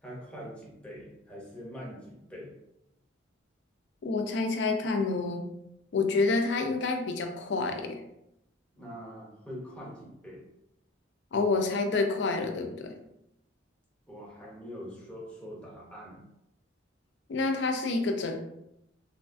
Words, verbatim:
它快几倍还是慢几倍？我猜猜看哦，我觉得它应该比较快耶。那会快几倍？哦，我猜对快了，对不对？我还没有说说答案。那它是一个整